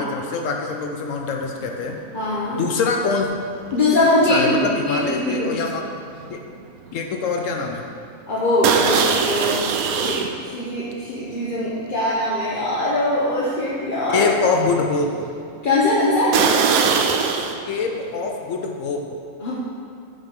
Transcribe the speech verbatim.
तरफ से, बाकी सब लोग उसे माउंट एवरेस्ट कहते हैं। हाँ। दूसरा कौन? दूसरा मतलब हिमालय में यहाँ केटू का और क्या नाम है? अब वो क्या नाम है यार उसके? Cap of good hope. क्या sir? Cap of good hope.